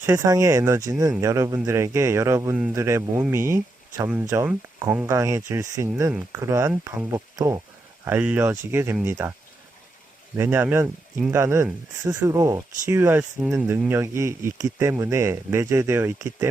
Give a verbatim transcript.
최상의 에너지는 여러분들에게 여러분들의 몸이 점점 건강해질 수 있는 그러한 방법도 알려지게 됩니다. 왜냐하면 인간은 스스로 치유할 수 있는 능력이 있기 때문에 내재되어 있기 때문에